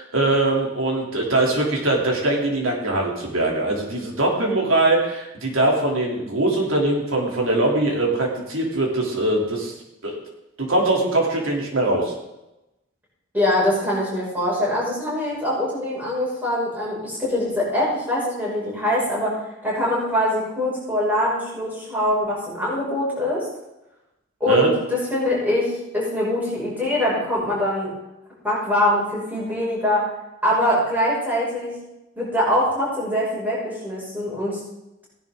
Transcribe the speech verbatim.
Äh, und da ist wirklich, da, da steigen dir die Nackenhaare zu Berge. Also diese Doppelmoral, die da von den Großunternehmen, von, von der Lobby äh, praktiziert wird, das, äh, das, du kommst aus dem Kopfschütteln nicht mehr raus. Ja, das kann ich mir vorstellen. Also es haben ja jetzt auch Unternehmen angefragt, ähm, es gibt ja diese App, ich weiß nicht mehr, wie die heißt, aber da kann man quasi kurz vor Ladenschluss schauen, was im Angebot ist. Und äh? das finde ich, ist eine gute Idee, da bekommt man dann Backwaren für viel weniger, aber gleichzeitig wird da auch trotzdem sehr viel weggeschmissen und